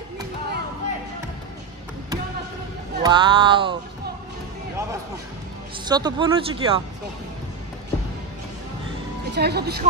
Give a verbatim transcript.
Wow. Sotto punucuk ya. Geçen şatı şu